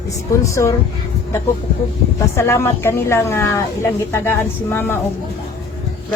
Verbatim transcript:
sponsor. Dako ko pasalamat kanila nga ilang gitagaan si mama og